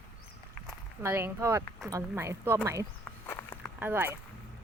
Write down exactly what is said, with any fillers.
แมลงทอดหนอนไหมตัวไหมอร่อย